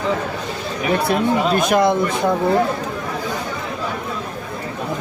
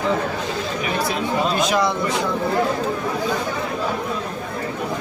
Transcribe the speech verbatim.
দেখছেন বিশাল সাগর।